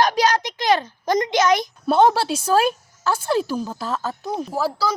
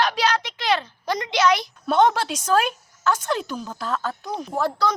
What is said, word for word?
Tabi Ate Claire, ngano di ay? Mao ba tisoy? Asa ditong bata ato? Wadton